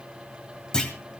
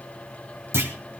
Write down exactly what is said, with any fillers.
(no speech)